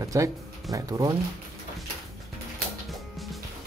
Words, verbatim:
Kita cek naik turun.